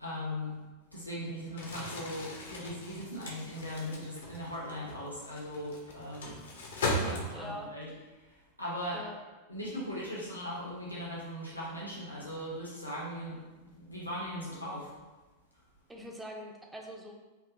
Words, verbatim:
Ähm, deswegen bin ich immer gefragt, so, ja, wie, wie sitzen eigentlich in der, in der Heartland aus? Also, ähm, ja. Aber nicht nur politisch, sondern auch irgendwie generell vom Schlag Menschen. Also, würdest du sagen, wie waren die denn so drauf? Ich würde sagen, also so